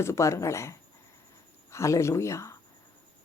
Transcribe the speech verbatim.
பாருங்களேன். ஹல்லேலூயா.